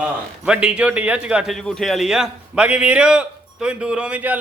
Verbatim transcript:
ਹਾਂ ਵੱਡੀ ਝੋਟੀ ਆ ਚਗਾਠੇ ਚਗੂਠੇ ਵਾਲੀ ਆ ਬਾਕੀ ਵੀਰ ਤੁਸੀਂ ਦੂਰੋਂ ਵੀ ਚੱਲ